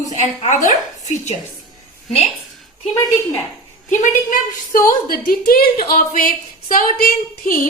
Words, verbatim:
and other features. Next, thematic map. Thematic map shows the detail of a certain theme